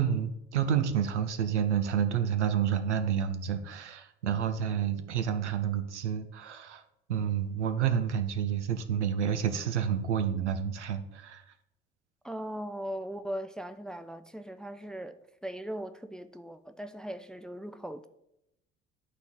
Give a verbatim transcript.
炖要炖挺长时间的，才能炖成那种软烂的样子，然后再配上它那个汁，嗯，我个人感觉也是挺美味，而且吃着很过瘾的那种菜。哦，我想起来了，确实它是肥肉特别多，但是它也是就入口